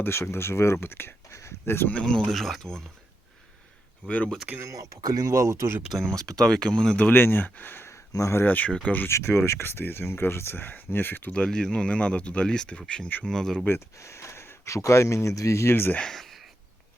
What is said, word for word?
Дишок навіть вироботки. Десь вони воно лежать. Воно. Вироботки нема. По коленвалу теж питання нема. Спитав, яке в мене давлення на гарячу. Я кажу, четверочка стоїть. Він каже, це нефіг туди лізти. Ну не треба туди лізти, взагалі нічого не треба робити. Шукай мені дві гільзи.